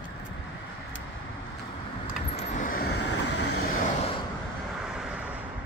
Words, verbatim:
(no speech)